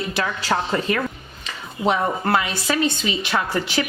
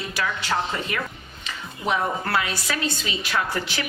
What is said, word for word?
dark chocolate here, while my semi-sweet chocolate chip